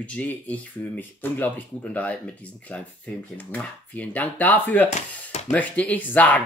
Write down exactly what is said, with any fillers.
Budget. Ich fühle mich unglaublich gut unterhalten mit diesen kleinen Filmchen. Vielen Dank dafür, möchte ich sagen.